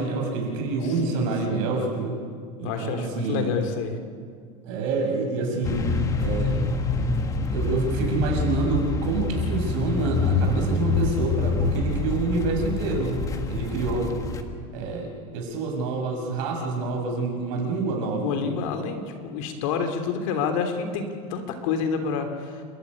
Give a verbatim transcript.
Delphi, ele criou um dicionário em Delphi. Eu acho, acho muito legal isso aí. É, e assim, é, eu, eu fico imaginando como que funciona a cabeça de uma pessoa, pra, porque ele criou um universo inteiro. Ele criou é, pessoas novas, raças novas, uma língua nova. Uma língua além, tipo, histórias de tudo que é lado. Eu acho que a gente tem tanta coisa ainda para